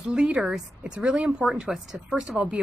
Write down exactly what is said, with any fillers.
Leaders, it's really important to us to, first of all, be